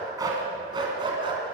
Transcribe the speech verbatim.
(no speech)